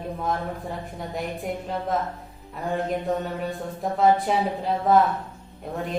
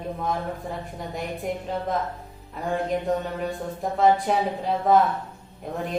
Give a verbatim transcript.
మార్మట్స్ రక్షణ దయచేయి ప్రభా. అనారోగ్యంతో ఉన్నప్పుడు స్వస్థపరచండి ప్రభా. ఎవరి